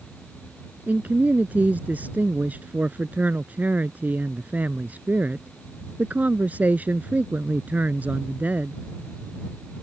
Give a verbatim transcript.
In communities distinguished for fraternal charity and the family spirit, the conversation frequently turns on the dead.